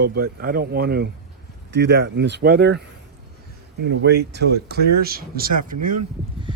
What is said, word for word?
But I don't want to do that in this weather. I'm gonna wait till it clears this afternoon